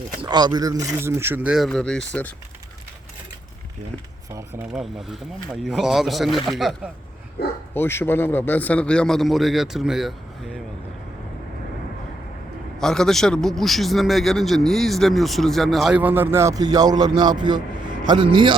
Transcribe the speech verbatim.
Abilerimiz bizim için değerli reisler. Ben farkına varmadıydım ama iyi oldu. Abi sen ne diyorsun ya? O işi bana bırak. Ben seni kıyamadım oraya getirmeye. Eyvallah. Arkadaşlar bu kuş izlemeye gelince niye izlemiyorsunuz? Yani hayvanlar ne yapıyor, yavrular ne yapıyor? Hani niye